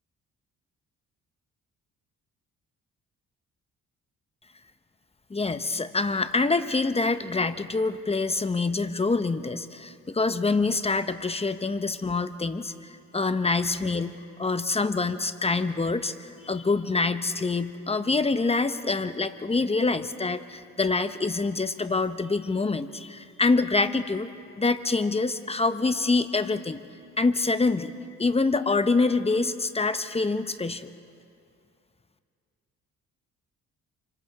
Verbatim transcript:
Yes, uh, and I feel that gratitude plays a major role in this because when we start appreciating the small things, a nice meal or someone's kind words, a good night's sleep, uh, we realize uh, like we realize that the life isn't just about the big moments, and the gratitude that changes how we see everything, and suddenly even the ordinary days starts feeling special.